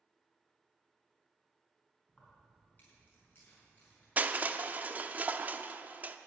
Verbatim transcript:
(no speech)